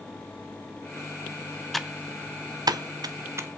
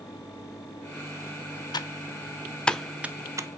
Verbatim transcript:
(no speech)